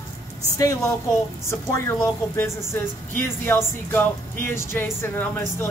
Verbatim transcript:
Stay local, support your local businesses. He is the L C Goat, he is Jason, and I'm going to still